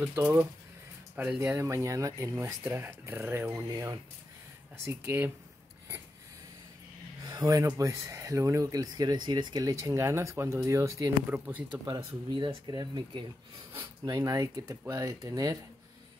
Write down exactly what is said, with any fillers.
todo para el día de mañana en nuestra reunión. Así que bueno, pues lo único que les quiero decir es que le echen ganas. Cuando Dios tiene un propósito para sus vidas, créanme que no hay nadie que te pueda detener.